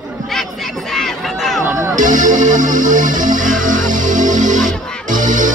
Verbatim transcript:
X X L, come on!